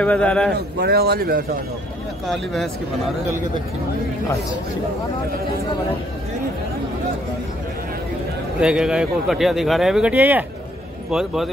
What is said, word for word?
बता रहा है बड़े वाली भैंस आ जाओ, काली भैंस की बना रहे चल के देखिए। अच्छा देखेगा एक और कटिया दिखा रहे हैं, अभी कटिया ही है बहुत बहुत